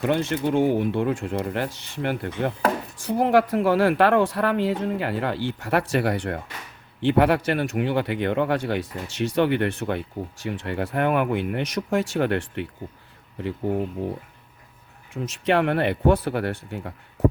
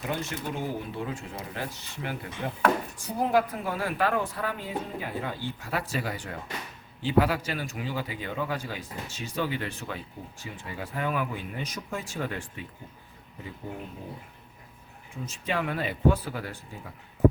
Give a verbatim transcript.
그런 식으로 온도를 조절을 하시면 되고요. 수분 같은 거는 따로 사람이 해주는 게 아니라 이 바닥재가 해줘요. 이 바닥재는 종류가 되게 여러 가지가 있어요. 질석이 될 수가 있고, 지금 저희가 사용하고 있는 슈퍼 H가 될 수도 있고, 그리고 뭐 좀 쉽게 하면은 에코워스가 될 수도, 그러니까